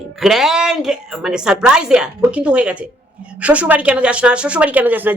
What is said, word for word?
Grand মানে surprise দেয়া ওর কিন্তু হয়ে গেছে। শ্বশুরবাড়ি কেন যাস না, শ্বশুরবাড়ি কেন যাস না,